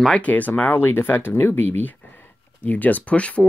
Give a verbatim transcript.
In my case, a mildly defective new B B, you just push forward